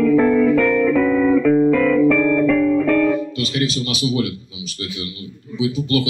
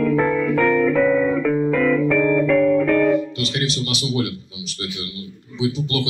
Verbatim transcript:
то, скорее всего, нас уволят, потому что это ну, будет плохо